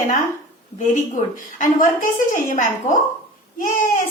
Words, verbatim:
है ना, very good. And work कैसे चाहिए मैम को? यस